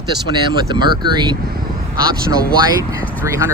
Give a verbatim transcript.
This one in with the Mercury optional white three hundred